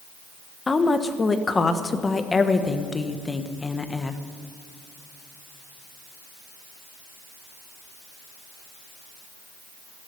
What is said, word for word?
How much will it cost to buy everything, do you think? Anna asked.